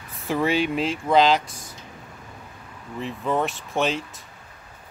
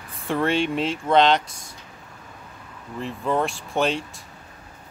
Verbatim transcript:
three meat racks, reverse plate,